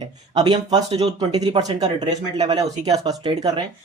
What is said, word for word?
अभी हम फर्स्ट जो तेईस परसेंट का रिट्रेसमेंट लेवल है उसी के आसपास ट्रेड कर रहे हैं।